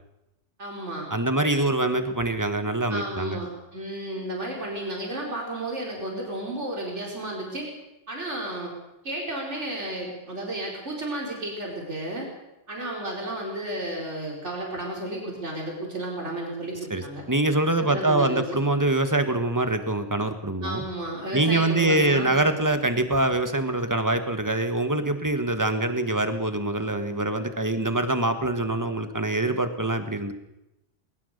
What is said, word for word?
ஆமா. அந்த மாரி இது ஒரு அமைப்பு பண்ணியிருக்காங்க. நல்ல அமைப்பு தாங்க. ஆமா. ம். இந்த மாரி பண்ணியிருந்தாங்க. இதெல்லாம் பார்க்கும்போது எனக்கு வந்து ரொம்ப ஒரு வித்தியாசமா இருந்துச்சு. ஆனா, கேட்டவுனே அதாவது எனக்கு கூச்சமா இருந்துச்சு கேட்கறதுக்கு. ஆனா, அவங்க அதெல்லாம் வந்து கவலைப்படாம சொல்லிக் குடுத்துட்டாங்க. எந்த கூச்சம்லாம் படாம எனக்கு சொல்லிக் சரி, சரி. குடுத்துட்டாங்க. நீங்க சொல்றத அது பார்த்தா ரொம்ப அந்த இருந்துச்சு. குடும்பம் வந்து விவசாய குடும்பம் மாரி இருக்கு, உங்க கணவர் குடும்பம். ஆமா. நீங்க விவசாய வந்து குடும்பம் தான். நகரத்தில கண்டிப்பா விவசாயம் பண்றதுக்கான வாய்ப்புகள் இருக்காது. உங்களுக்கு எப்படி இருந்தது? அங்கருந்து இங்க வரும்போது முதல்ல இவர வந்து கை இந்த மாரி தான் மாப்பிள்ளைன்னு சொன்னோனே உங்களுக்கான எதிர்பார்ப்புகள்லாம் எப்படி இருந்தது?